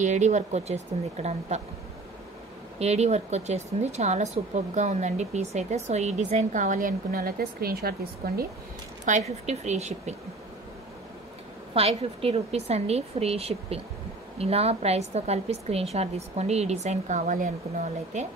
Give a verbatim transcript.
ఏడీ work వచ్చేస్తుంది ఇక్కడ అంతా ఏడీ వర్క్ వచ్చేస్తుంది చాలా సూపర్గా ఉందండి పీస్ అయితే సో ఈ డిజైన్ కావాలి అనుకున్న వాళ్ళైతే స్క్రీన్ షాట్ తీసుకోండి five fifty free shipping five fifty rupees అండి ఫ్రీ షిప్పింగ్ ఇలా ప్రైస్తో కలిపి స్క్రీన్ షాట్ తీసుకోండి ఈ డిజైన్ కావాలి అనుకున్న వాళ్ళైతే